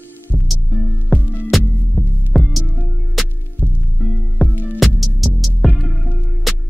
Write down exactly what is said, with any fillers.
(no speech)